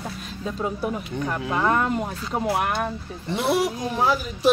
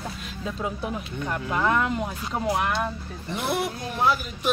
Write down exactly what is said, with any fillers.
De pronto nos escapamos, así como antes. No, comadre.